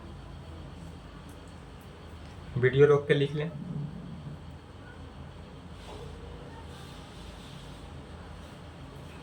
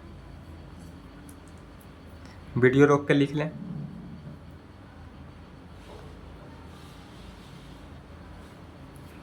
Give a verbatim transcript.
Video रोक के लिख लें।